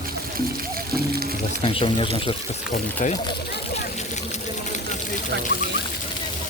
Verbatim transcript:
Zostań żołnierzem Rzeczpospolitej.